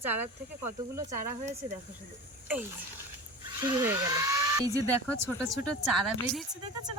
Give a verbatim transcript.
চারার থেকে কতগুলো চারা হয়েছে দেখো, শুধু এই শুরু হয়ে গেল। এই যে দেখো ছোট ছোট চারা বেরিয়েছে, দেখেছো?